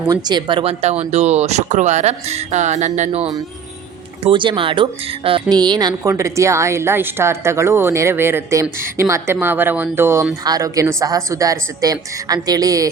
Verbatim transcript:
ಮುಂಚೆ ಬರುವಂಥ ಒಂದು ಶುಕ್ರವಾರ ನನ್ನನ್ನು ಪೂಜೆ ಮಾಡು, ನೀ ಏನು ಅಂದ್ಕೊಂಡಿರ್ತೀಯ ಆ ಎಲ್ಲ ಇಷ್ಟಾರ್ಥಗಳು ನೆರವೇರುತ್ತೆ, ನಿಮ್ಮ ಅತ್ತೆ ಮಾವರ ಒಂದು ಆರೋಗ್ಯನೂ ಸಹ ಸುಧಾರಿಸುತ್ತೆ ಅಂಥೇಳಿ